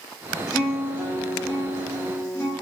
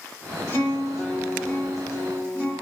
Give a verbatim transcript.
(no speech)